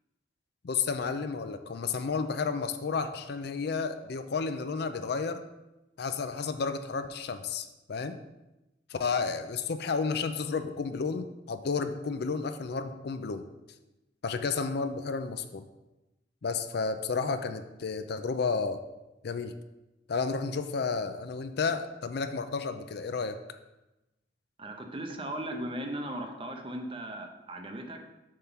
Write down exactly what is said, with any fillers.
بص يا معلم اقول لك، هم سموها البحيره المسحوره عشان هي بيقال ان لونها بيتغير حسب حسب درجه حراره الشمس، فاهم؟ فالصبح اول ما الشمس تظهر بتكون بلون، على الظهر بتكون بلون، اخر النهار بتكون بلون. عشان كده سموها البحيره المسحوره. بس فبصراحه كانت تجربه جميله. تعالى نروح نشوفها انا وانت. طب منك ما رحتهاش قبل كده، ايه رايك؟ انا كنت لسه هقول لك، بما ان انا ما رحتهاش وانت عجبتك،